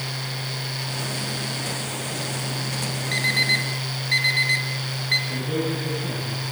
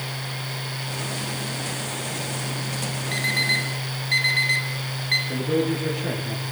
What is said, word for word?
Depois eu